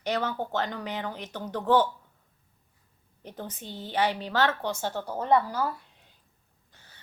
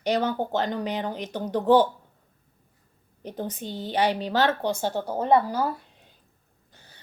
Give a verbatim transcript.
Ewan ko kung ano merong itong dugo. Itong si Amy Marcos, sa totoo lang, no?